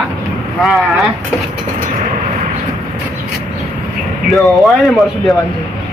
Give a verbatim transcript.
હા લો હોય ને મરસું લેવાનું છે.